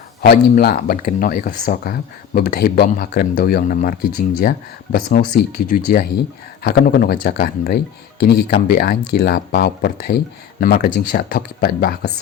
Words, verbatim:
Họ nhím lạ bắn cần nói có so cả mà bật hay bom hak ram do yang namar ki jingja bas ngau si ki jujia hi hakan no ka jaka hanrei kini ki kambe an ki la pau per thai namar ka jingsa thok ki pat ba ka